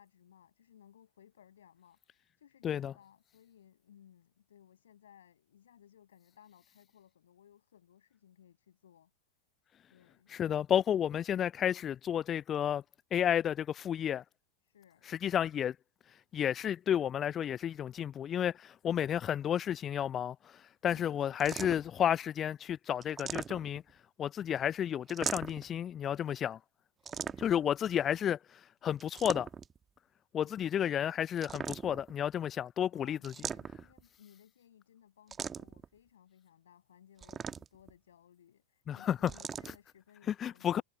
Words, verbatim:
值嘛，就是能够回本点嘛，就是对的。所以嗯，对我现在一下子就感觉大脑开阔了很多，我有很多事情可以去做。是的，包括我们现在开始做这个 A I 的这个副业，实际上也也是对我们来说也是一种进步，因为我每天很多事情要忙，但是我还是花时间去找这个，就证明我自己还是有这个上进心。你要这么想，就是我自己还是很不错的，我自己这个人还是很不错的。你要这么想，多鼓励自己。你的建议真的帮助我非常非常大，缓解了我很多的焦虑。不客。